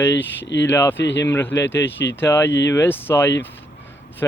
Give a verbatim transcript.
İlafihim rihlete şita'i ve sayf